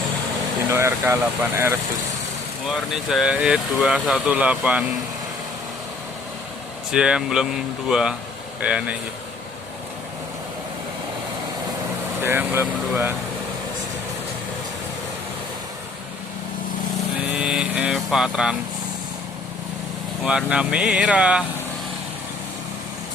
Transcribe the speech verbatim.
Hino R K delapan R Sus Murni Jaya E dua satu delapan J emblem dua kayaknya ini J emblem dua. Ini Eva Trans warna merah.